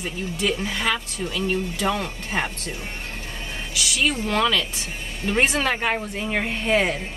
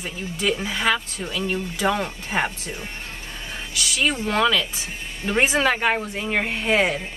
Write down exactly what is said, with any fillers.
that you didn't have to, and you don't have to. She wanted, the reason that guy was in your head